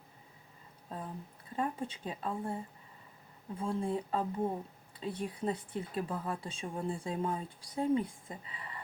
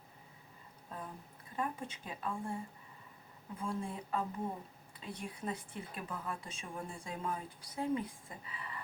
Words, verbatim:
крапочки, але вони або їх настільки багато, що вони займають все місце,